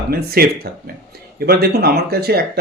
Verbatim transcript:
থাকবেন, সেফ থাকবেন। এবার দেখুন আমার কাছে একটা